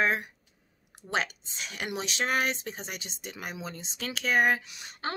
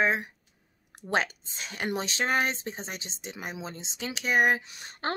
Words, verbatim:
wet and moisturized because I just did my morning skincare. Um,